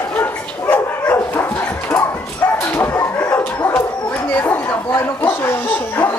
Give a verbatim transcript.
Megnézni a bajnok is olyan sok van.